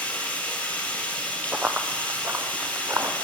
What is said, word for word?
(no speech)